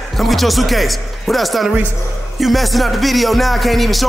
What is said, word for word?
Come get your suitcase. What else, Thunder Reese? You messing up the video now, I can't even show